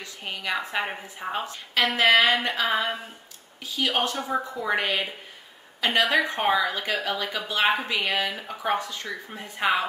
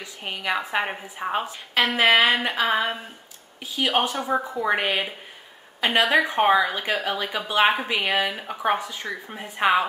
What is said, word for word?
just hanging outside of his house. And then um, he also recorded another car, like a, a like a black van across the street from his house.